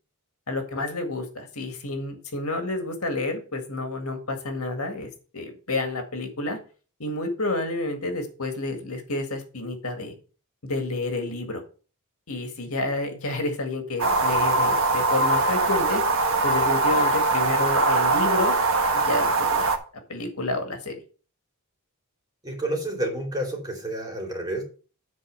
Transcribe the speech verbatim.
A lo que más le gusta. Si sin si no les gusta leer, pues no no pasa nada, este, vean la película y muy probablemente después les les quede esa espinita de de leer el libro. Y si ya ya eres alguien que lee de de forma frecuente, pues definitivamente primero el libro y ya después la película o la serie. ¿Y conoces de algún caso que sea al revés?